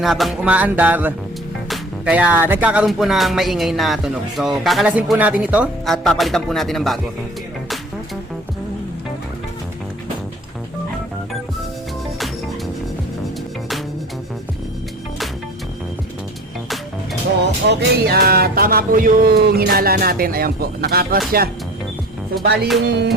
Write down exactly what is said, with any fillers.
habang umaandar, kaya nagkakaroon po ng maingay na tunog. So kakalasin po natin ito at papalitan po natin ng bago. So okay, uh, tama po yung hinala natin. Ayan po, nakatras siya. So bali yung